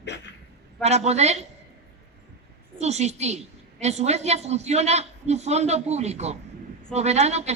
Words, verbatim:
Para poder subsistir. En Suecia funciona un fondo público soberano que